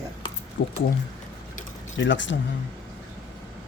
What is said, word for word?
Kuko. Relax lang ha.